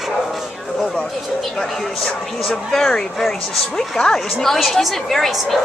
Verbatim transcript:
The bulldog. But he's he's a very, very he's a sweet guy, isn't he? Oh yeah, he's a very sweet